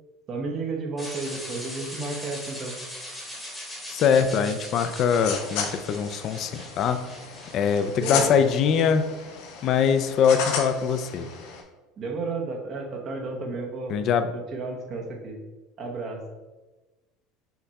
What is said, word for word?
Só me liga de volta aí depois, a gente marca essa então. Certo, a gente marca, marca de fazer um som sim, tá? É, vou ter que dar uma saidinha, mas foi ótimo falar com você. Demorou, tá, é, tá tardão também, vou, Grande ab... vou tirar um descanso aqui. Abraço.